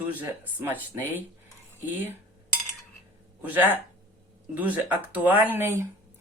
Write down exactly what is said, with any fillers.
дуже смачний і вже дуже актуальний